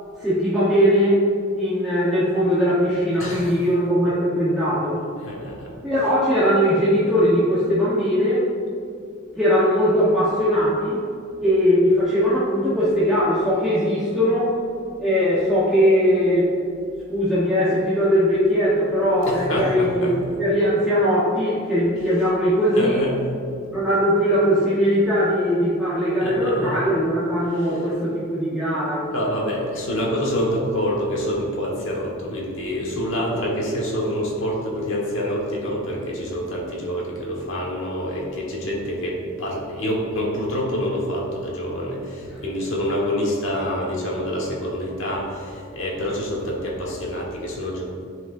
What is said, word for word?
se ti va bene in, nel fondo della piscina, quindi io non l'ho mai frequentato. Però c'erano i genitori di queste bambine che erano molto appassionati e mi facevano appunto queste gare. So che esistono, eh, so che, scusami eh, se ti do del vecchietto, però eh, per gli anzianotti, che chiamiamoli così, non hanno più la possibilità di, di fare le gare normali, allora fanno questo tipo di gara. No, vabbè, su una cosa sono d'accordo, che sono un po' anzianotto, quindi sull'altra che sia solo uno sport per gli anzianotti, no, perché ci sono tanti giovani che lo fanno e che c'è gente che parla. Io non, purtroppo non l'ho fatto da giovane, quindi sono un agonista, diciamo, della seconda età, eh, però ci sono tanti appassionati che sono giovani.